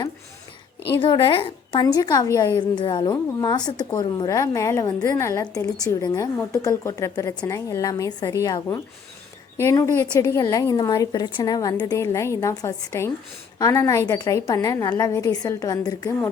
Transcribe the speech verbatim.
இதோட பஞ்சகாவியாக இருந்ததாலும் மாதத்துக்கு ஒரு முறை மேலே வந்து நல்லா தெளித்து விடுங்க. மொட்டுக்கள் கொட்டுற பிரச்சனை எல்லாமே சரியாகும். என்னுடைய செடிகளில் இந்த மாதிரி பிரச்சனை வந்ததே இல்லை, இதுதான் ஃபர்ஸ்ட் டைம். ஆனால் நான் இதை ட்ரை பண்ணேன், நல்லாவே ரிசல்ட் வந்திருக்கு.